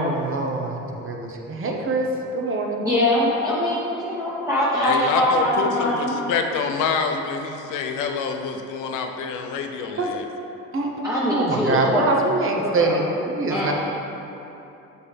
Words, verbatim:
Oh Lord, goodness. Hey, Chris. Good morning. Yeah, I mean, you know, probably. Hey, y'all gonna put some respect on Miles when he say hello. What's going out there in radio land? I need oh, you. God. What else we ain't saying? He is mm. not.